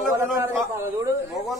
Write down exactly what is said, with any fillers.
చూడు